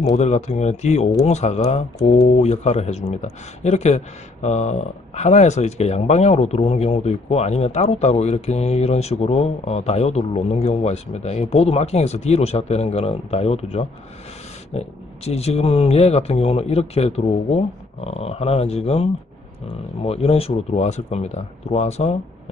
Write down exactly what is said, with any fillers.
모델 같은 경우는 디 오공사가 그 역할을 해줍니다. 이렇게 어, 하나에서 이제 양방향으로 들어오는 경우도 있고, 아니면 따로따로 이렇게 이런 식으로 어, 다이오드를 놓는 경우가 있습니다. 이 보드 마킹에서 D로 시작되는 거는 다이오드죠. 네, 지금 얘 같은 경우는 이렇게 들어오고, 어, 하나는 지금 음, 뭐 이런 식으로 들어왔을 겁니다. 들어와서